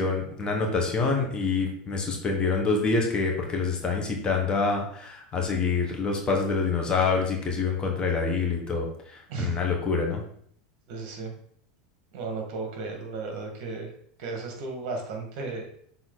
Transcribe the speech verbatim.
una anotación y me suspendieron dos días que, porque los estaba incitando a, a seguir los pasos de los dinosaurios y que se iba en contra de la Biblia y todo. Una locura, ¿no? Sí, sí, sí. No, no puedo creerlo, la verdad que, que eso estuvo bastante